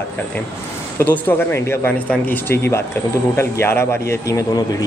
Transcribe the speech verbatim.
बात करते हैं। तो दोस्तों अगर मैं इंडिया अफगानिस्तान की हिस्ट्री की बात करूं तो टोटल ग्यारह बार ये टीमें दोनों भिड़ी